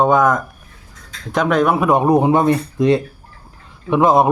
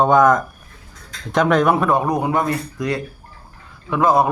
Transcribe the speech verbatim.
เพราะว่าจำได้บางเพิ่นออกลูกเพิ่นบ่มีคือเพิ่นว่าออก